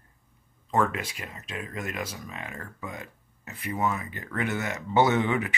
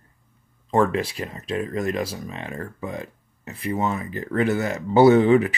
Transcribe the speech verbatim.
or disconnect it. It really doesn't matter. But if you want to get rid of that blue to